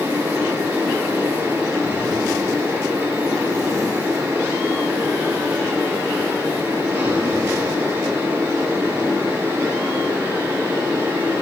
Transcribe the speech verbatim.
(no speech)